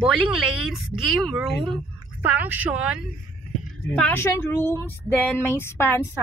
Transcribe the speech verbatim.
bowling lanes, game room, function, function rooms, then may span sa